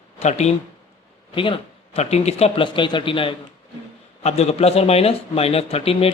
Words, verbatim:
Thirteen, ठीक है ना, थर्टीन किसका, प्लस का ही थर्टीन आएगा। अब देखो प्लस और माइनस, माइनस थर्टीन में